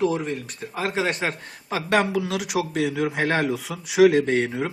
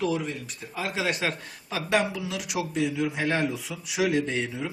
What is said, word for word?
doğru verilmiştir. Arkadaşlar bak ben bunları çok beğeniyorum. Helal olsun. Şöyle beğeniyorum.